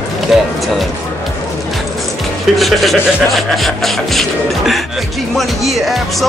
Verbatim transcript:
Dad, tell him. G Money, yeah, absolutely.